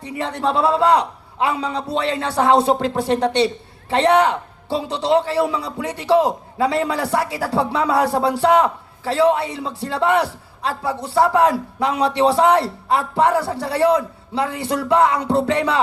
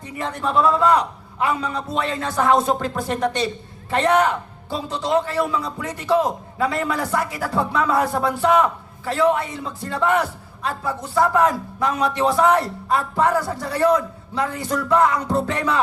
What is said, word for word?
Hindi natin mabababa. Ang mga buhay ay nasa House of Representatives. Kaya, kung totoo kayong mga politiko na may malasakit at pagmamahal sa bansa, kayo ay magsilabas at pag-usapan ng matiwasay at para sa gayon, marisolba ang problema.